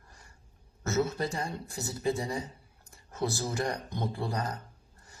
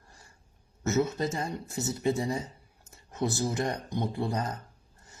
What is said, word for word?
Ruh beden, fizik bedene, huzura, mutluluğa,